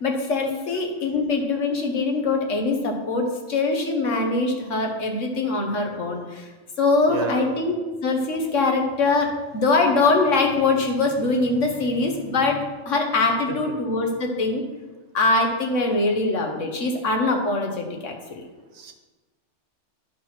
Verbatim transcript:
But Cersei, in between, she didn't got any support. Still, she managed her everything on her own. So Yeah. I think Cersei's character, though I don't like what she was doing in the series, but her attitude towards the thing, I think I really loved it. She's unapologetic, actually.